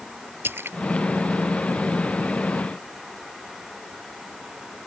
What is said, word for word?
(no speech)